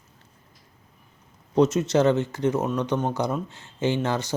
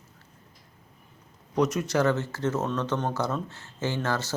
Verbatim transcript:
প্রচুর চারা বিক্রির অন্যতম কারণ এই নার্সারি